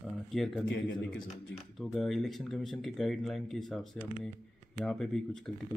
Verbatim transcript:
Care करने की ज़रूरत है। तो इलेक्शन कमीशन के गाइडलाइन के हिसाब से हमने यहाँ पे भी कुछ क्रिटिकल